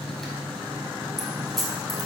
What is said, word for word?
(no speech)